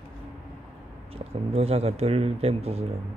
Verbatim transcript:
Akan dua saya katul tempo bilang.